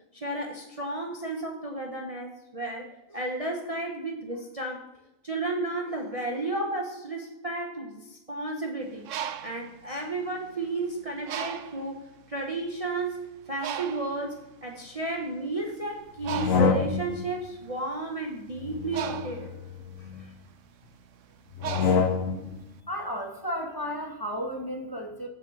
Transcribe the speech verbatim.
share a strong sense of togetherness where elders guide with wisdom. Children learn the value of as- respect and responsibility, and everyone feels connected through traditions, festivals, and shared meals that keep relationships warm and deeply rooted. I also admire how Indian culture